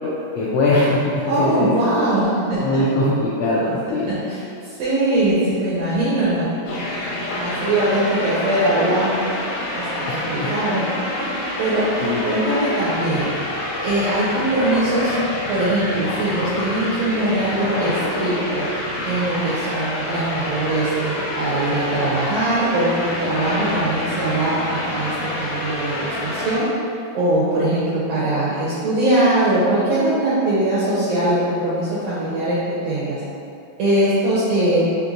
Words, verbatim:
Que fueran Oh, wow. muy complicado, sí. Sí, sí, me imagino, en la tan fríamente que fuera, ¿verdad? Hasta complicado. Pero Sí. cuéntame también, eh, hay compromisos, por ejemplo, si los tienen un horario estricto en lo que son las labores a ir a trabajar, o tu trabajo también se adapta a este cambio de estación, o, por ejemplo, para estudiar o cualquier otra actividad social o compromisos familiares que tengas. Estos, eh